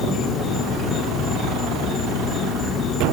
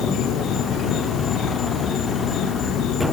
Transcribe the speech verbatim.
(no speech)